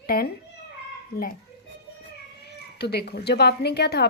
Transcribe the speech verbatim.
Ten lakh. तो देखो जब आपने क्या था,